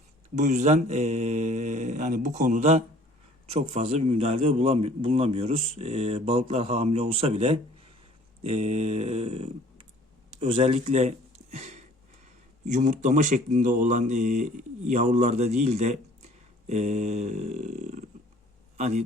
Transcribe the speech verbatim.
Bu yüzden e, yani bu konuda çok fazla bir müdahalede bulunamıyoruz. E, balıklar hamile olsa bile e, özellikle yumurtlama şeklinde olan e, yavrularda değil de e, hani